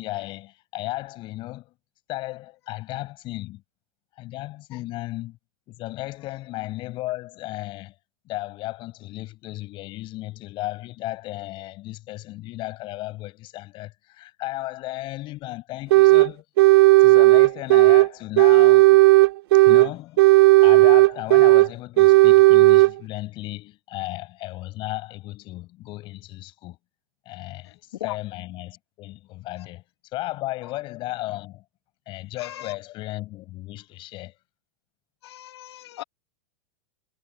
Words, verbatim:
I I had to, you know, start adapting, adapting, and to some extent, my neighbors uh, that we happen to live close with were using me to laugh. You that uh, this person, you that Calabar boy, this and that. And I was like, eh, leave and thank you. So to some extent, I had to now, you know, adapt. And when I was able to speak English fluently, I, I was now able to go into school and Yeah. start my, my schooling over there. So how about you? What is that um uh, joyful experience you wish to share?